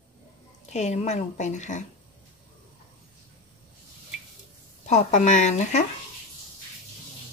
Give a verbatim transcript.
เทน้ำมันลงไปนะคะพอประมาณนะคะ